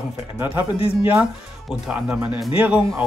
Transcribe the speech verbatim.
verändert habe in diesem Jahr. Unter anderem meine Ernährung, auch